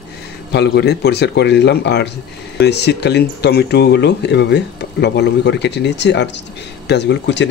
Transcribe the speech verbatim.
ভালো করে পরিষ্কার করে নিলাম। আর শীতকালীন টমেটোগুলো এভাবে লম্বা লম্বি করে কেটে নিয়েছি আর পেঁয়াজগুলো কুচে